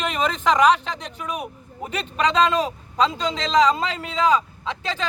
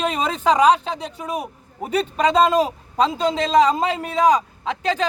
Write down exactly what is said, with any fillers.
ఒరిస్సా రాష్ట్ర అధ్యక్షుడు ఉదిత్ ప్రధాన్ పంతొమ్మిది ఏళ్ల అమ్మాయి మీద అత్యాచారం